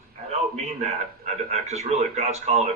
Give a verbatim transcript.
I don't mean that, because really, if God's calling,